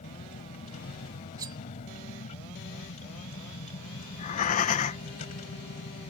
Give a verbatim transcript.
(no speech)